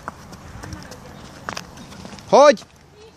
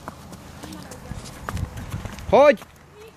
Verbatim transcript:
Hogy?